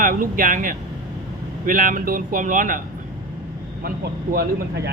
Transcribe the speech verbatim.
ลูกยางเนี่ยเวลามันโดนความร้อนอ่ะมันหดตัวหรือมันขยาย